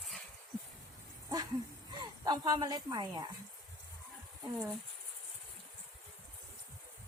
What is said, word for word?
ต้องเพาะเมล็ดใหม่อ่ะเออ